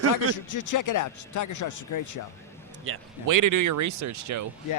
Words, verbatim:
Tiger, just check it out. Tiger Shark's a great show. Yeah. yeah. Way to do your research, Joe. Yeah.